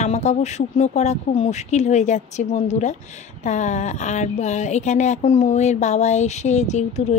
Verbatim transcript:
জামা কাপড় শুকনো করা খুব মুশকিল হয়ে যাচ্ছে বন্ধুরা। তা আর এখানে এখন মৌয়ের বাবা এসে যেহেতু